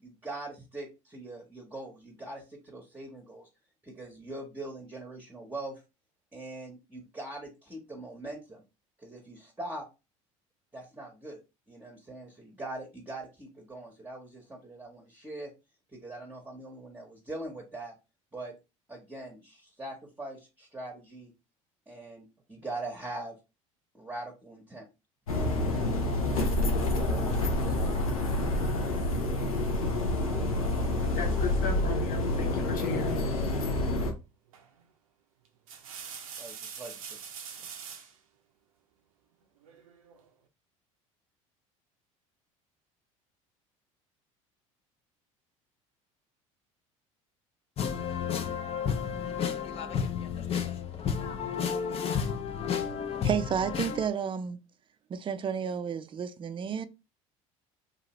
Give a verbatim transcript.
You got to stick to your, your goals. You got to stick to those saving goals because you're building generational wealth, and you got to keep the momentum, because if you stop, that's not good. You know what I'm saying? So you got it. You got to keep it going. So that was just something that I want to share, because I don't know if I'm the only one that was dealing with that. But again, sacrifice, strategy, and you got to have radical intent. That's good stuff, Romeo. Thank you for sharing. Pleasure, pleasure. Okay, so I think that um, Mister Antonio is listening in.